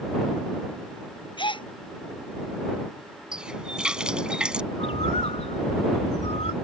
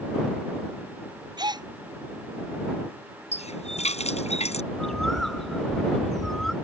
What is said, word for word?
(no speech)